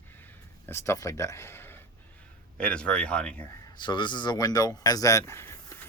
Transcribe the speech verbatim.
and stuff like that. It is very hot in here. So this is a window. Has that